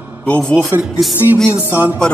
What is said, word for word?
तो वो फिर किसी भी इंसान पर